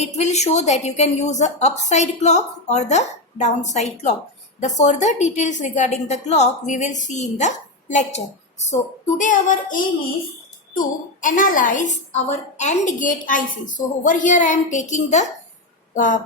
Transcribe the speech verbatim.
it will show that you can use a upside clock or the downside clock. The further details regarding the clock we will see in the lecture. So today our aim is to analyze our AND gate I C. So over here I am taking the uh,